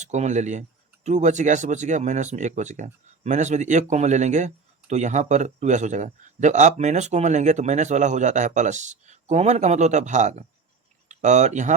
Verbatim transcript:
Common ले लिए, to बच गया, एस बच गया, माइनस में एक बच गया। माइनस में यदि एक कॉमन ले लेंगे तो यहाँ पर टू एस हो जाएगा। जब आप माइनस कॉमन लेंगे तो माइनस वाला हो जाता है प्लस। कॉमन का मतलब होता है भाग, और यहाँ